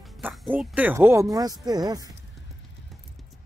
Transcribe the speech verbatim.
Tacou o terror no S T F.